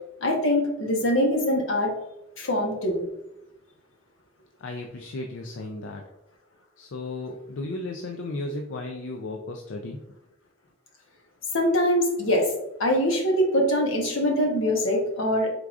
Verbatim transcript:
I think listening is an art form too. I appreciate you saying that. So, do you listen to music while you work or study? Sometimes, yes, I usually put on instrumental music or